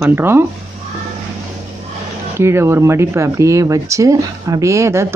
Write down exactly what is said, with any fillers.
பண்ணுறோம். கீழே ஒரு மடிப்பை அப்படியே வச்சு அப்படியே இதை